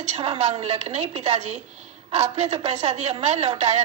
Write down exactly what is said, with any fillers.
क्षमा मांगने लगे, नहीं पिताजी, आपने तो पैसा दिया, मैं लौटाया